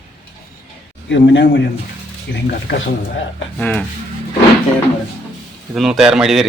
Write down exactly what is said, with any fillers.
ಇದು ಮನ್ಯಾಗ ಮಾಡಿ ಇದು ಹಿಂಗೆ ಅದಕ್ಕೆ ಸೋದ ಹಾಂ ತಯಾರು ಮಾಡಿ ಇದನ್ನು ತಯಾರು ಮಾಡಿದಿರಿ.